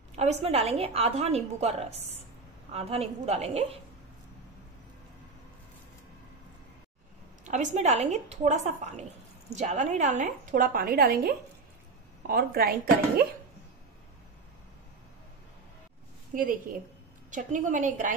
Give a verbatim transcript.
अब इसमें डालेंगे आधा नींबू का रस, आधा नींबू डालेंगे। अब इसमें डालेंगे थोड़ा सा पानी, ज्यादा नहीं डालना है, थोड़ा पानी डालेंगे और ग्राइंड करेंगे। ये देखिए चटनी को मैंने ग्राइंड